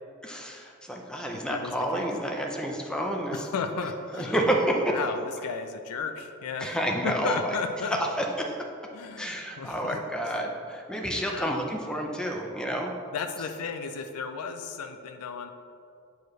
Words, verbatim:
It's like, "God, he's not calling, he's not answering his phone, this" Wow, this guy is a jerk, yeah. I know, my god. Oh my god. Maybe she'll come looking for him too, you know? That's the thing, is if there was something going